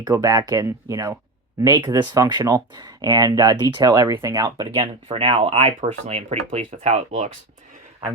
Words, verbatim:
go back and, you know, make this functional and uh, detail everything out. But again, for now, I personally am pretty pleased with how it looks.